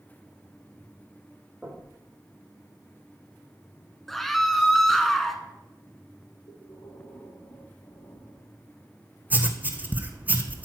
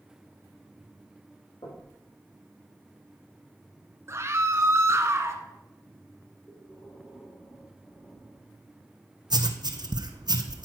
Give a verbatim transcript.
(no speech)